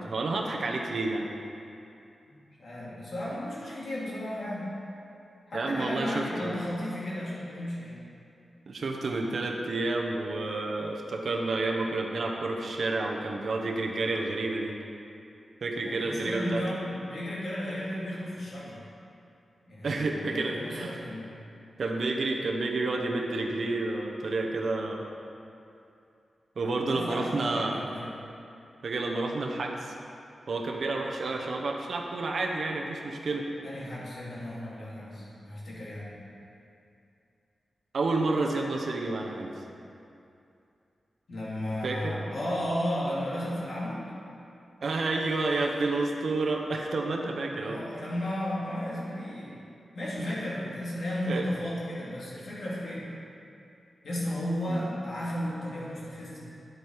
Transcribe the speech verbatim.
هو انا هضحك عليك ليه يعني؟ مش عارف، بس هو ما بشوفش كتير بصراحة يعني. يا حتى عم كان والله عامل فيديو ابن شفته. خطيفي كده عشان ما اكدبش يعني. شفته من ثلاث ايام وافتكرنا ايام ما كنا بنلعب كوره في الشارع وكان بيقعد يجري الجري الغريبه دي. فاكر هو الجري المشكلة الغريبه انه بتاعته؟ بيقعد بيجري الجري الغريب ده وبيخبط في الشجرة. يعني هو بي... بي... فاكر بيوصل فين؟ كان بيجري كان بيجري يقعد يمد رجليه بطريقه كده. وبرضه لما بيرفع رحنا، صوابعه كده فاهم. فاكر لما رحنا الحجز، هو كان بيلعب وحش قوي عشان ما بيعرفش يلعب كوره عادي يعني مفيش مشكله. انهي حجز يا ابني؟ احنا رحنا قبلها حجز هفتكر يعني. اول مره زياد ناصر يجي معانا الحجز. لما فاكر. اه اه لما دخل في العمود. ايوه يا ابن الاسطوره طب ما انت فاكر اهو. اه لما ما يا زميلي ماشي فاكر، تحس ان هي مقتطفات كده، بس الفكرة في ايه؟ يا اسطى هو عفوي بطريقة مستفزة.